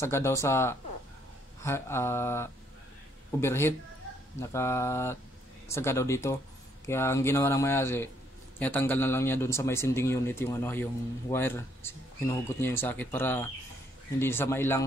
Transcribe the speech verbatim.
sagad daw sa uh, overheat, naka sagad daw dito. Kaya ang ginawa ng may-ari, tinatanggal na lang niya doon sa may sending unit yung ano, yung wire, hinuhugot niya yung sakit para hindi sa mailang